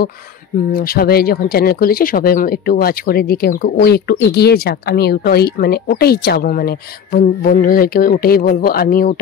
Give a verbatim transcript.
সবাই যখন চ্যানেল খুলেছে সবাই একটু ওয়াচ করে দিকে ও একটু এগিয়ে যাক, আমি ওটাই মানে ওটাই চাবো, মানে বন্ধুদেরকে ওটাই বলবো, আমি ওটা